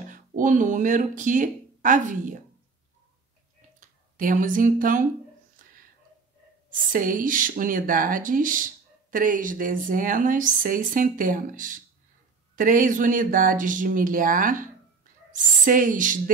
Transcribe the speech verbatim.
o número que havia. Temos, então, seis unidades, três dezenas, seis centenas. Três unidades de milhar, seis